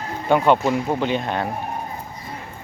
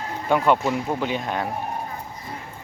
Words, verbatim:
ต้องขอบคุณผู้บริหาร